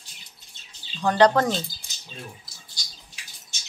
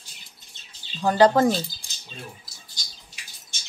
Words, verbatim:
ভন্ডা পন্নি